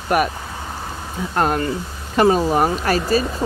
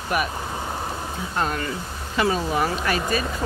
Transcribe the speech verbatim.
but um, coming along. I did